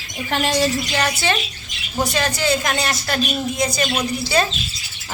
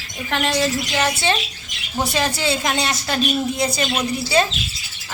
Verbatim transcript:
এখানে এ ঢুকে আছে, বসে আছে। এখানে একটা ডিম দিয়েছে বদ্রিতে।